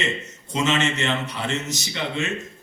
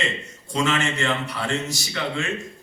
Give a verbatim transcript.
고난에 대한 바른 시각을